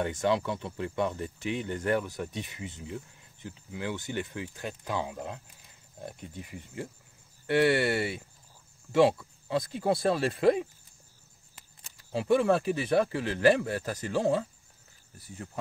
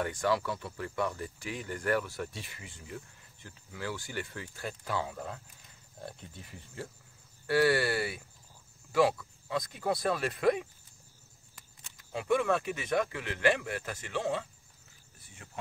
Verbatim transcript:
Par exemple, quand on prépare des thés, les herbes, ça diffuse mieux, mais aussi les feuilles très tendres, hein, qui diffusent mieux. Et donc, en ce qui concerne les feuilles, on peut remarquer déjà que le limbe est assez long. Hein. Si je prends